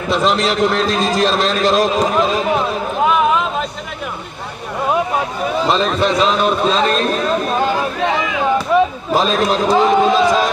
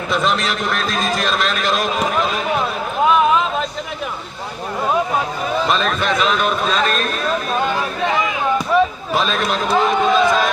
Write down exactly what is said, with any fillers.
इंतजामिया कमेटी की चेयरमैन करो मलिक फैजान और फलानी मलिक मकबूल